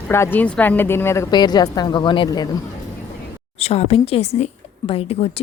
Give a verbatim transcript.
ఇప్పుడు ఆ జీన్స్ ప్యాంట్ని దీని మీద పేరు చేస్తాను, ఇంకా కొనేది లేదు. షాపింగ్ చేసి బయటకు వచ్చి